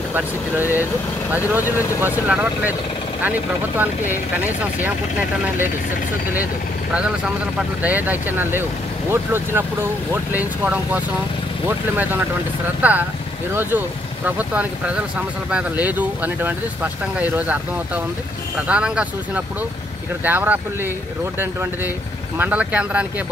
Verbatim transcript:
పరిస్థితి లేదు. పది రోజుల నుంచి బస్సులు నడవట్లేదు. కానీ ప్రభుత్వానికి కనీసం సీఎం కుట్టినట్టనే లేదు, చిత్తశుద్ధి లేదు, ప్రజల సమస్యల పట్ల దయాదాక్షిణ్యాలు లేవు. ఓట్లు వచ్చినప్పుడు ఓట్లు వేయించుకోవడం కోసం ఓట్ల మీద ఉన్నటువంటి శ్రద్ధ ఈరోజు ప్రభుత్వానికి ప్రజల సమస్యల మీద లేదు అనేటువంటిది స్పష్టంగా ఈరోజు అర్థమవుతూ ఉంది. ప్రధానంగా చూసినప్పుడు ఇక్కడ దేవరాపల్లి రోడ్డు అనేటువంటిది మండల కేంద్రానికే